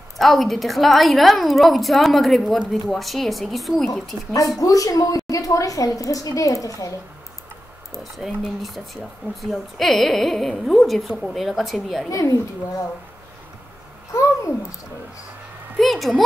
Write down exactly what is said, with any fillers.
წავიდეთ ახლა აი რა რა ვიცი ძალიან მაგრები ვართ ბედვაში ესე იგი სულ ვიგებ თითქმის აი გუშინ მოვიგეთ ორი ხელი დღეს კიდე ერთი ხელი ეს რამდენი დისტანცია ხუთი ავწი ე ე ლურჯებს უყურე რა კაცები არიან მე მივდივარ აუ გამომასწრეს ბიჭო